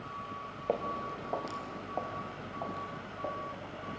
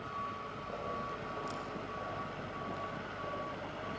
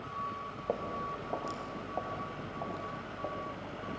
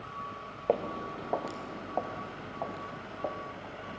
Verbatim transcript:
(no speech)